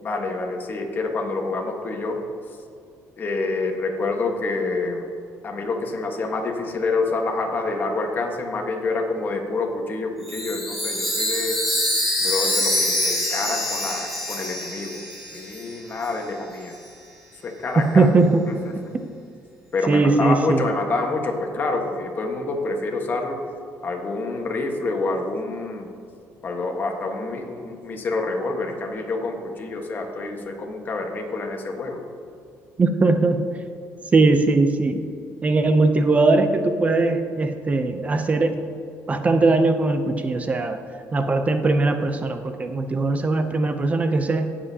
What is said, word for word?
Vale, vale, sí, es que cuando lo jugamos tú y yo, eh, recuerdo que a mí lo que se me hacía más difícil era usar las armas de largo alcance, más bien yo era como de puro cuchillo, cuchillo, entonces yo soy de, de, los, de los que se encaran con, la, con el enemigo, y nada de lejanía, eso es cara a cara. Pero me Sí, sí, mataba mucho, me sí. mataba mucho, pues claro, porque todo el mundo prefiere usar algún rifle o algún, o algo- o hasta un, mi- un mísero revólver, en cambio yo con cuchillo, o sea, estoy, soy como un cavernícola en ese juego. Sí, sí, sí. En el multijugador es que tú puedes este, hacer bastante daño con el cuchillo, o sea, la parte de primera persona, porque el multijugador seguro es primera persona, que ese